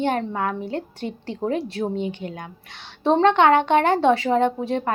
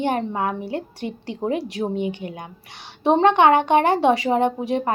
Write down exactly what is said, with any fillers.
আর মা মিলে তৃপ্তি করে জমিয়ে খেলাম। তোমরা কারা কারা দশহরা পুজোয়